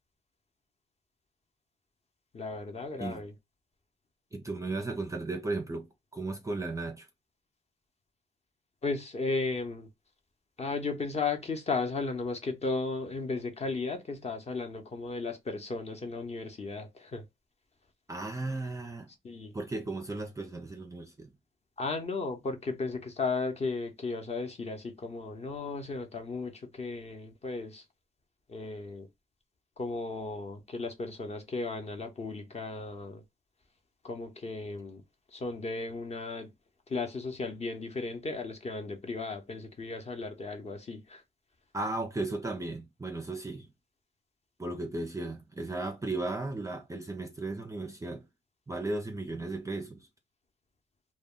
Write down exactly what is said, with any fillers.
La verdad, Y, grave. y tú me ibas a contar de, por ejemplo, cómo es con la Nacho. Pues, em, ah, yo pensaba que estabas hablando más que todo, en vez de calidad, que estabas hablando como de las personas en la universidad. Ah, Sí. porque cómo son las personas en la universidad. Ah, no, porque pensé que estaba, que, que ibas a decir así como, no, se nota mucho que, pues, eh, como que las personas que van a la pública, como que mm, son de una clase social bien diferente a las que van de privada. Pensé que ibas a hablar de algo así. Ah, aunque eso también, bueno, eso sí, por lo que te decía, esa privada, la, el semestre de esa universidad vale doce millones de pesos.